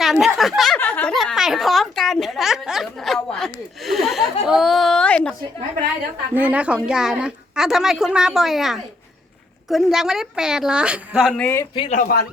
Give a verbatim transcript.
กันจะได้ไปพร้อมกันเดี๋ยวเราจะเสริมเบาหวานอีกโอ้ยไม่เป็นไรเดี๋ยวตัดนี่นะของยายนะอ่ะทำไมคุณมาบ่อยอ่ะคุณยังไม่ได้แปดเหรอตอนนี้พิรพันธ์